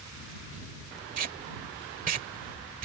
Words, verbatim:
(no speech)